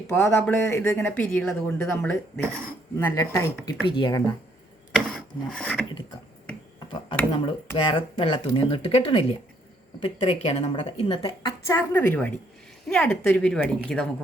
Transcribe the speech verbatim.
ഇപ്പോൾ നമ്മൾ ഇതിങ്ങനെ പിരിയുള്ളത് കൊണ്ട് നമ്മൾ ഇത് നല്ല ടൈറ്റ് പിരിയ കണ്ട പിന്നെ എടുക്കാം. അപ്പോൾ അത് നമ്മൾ വേറെ വെള്ളത്തുണിയൊന്നും ഇട്ട് കെട്ടണില്ല. അപ്പോൾ ഇത്രയൊക്കെയാണ് നമ്മുടെ ഇന്നത്തെ അച്ചാറിൻ്റെ പരിപാടി. ഇനി അടുത്തൊരു പരിപാടിയിലേക്ക് നമുക്ക്